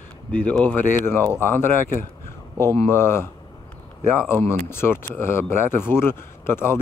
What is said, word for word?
die de overheden al aanreiken om, uh, ja, om een soort uh, beleid te voeren dat al